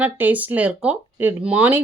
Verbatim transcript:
டேஸ்ட்டில் இருக்கும். இது மார்னிங்